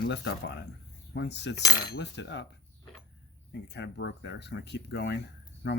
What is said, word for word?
lift up on it. Once it's uh, lifted up, I think it kind of broke there, so I'm going to keep going.